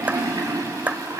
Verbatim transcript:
(no speech)